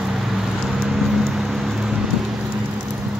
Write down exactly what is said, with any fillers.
(no speech)